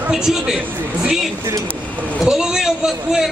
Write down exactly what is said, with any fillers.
почути звіт голови обласної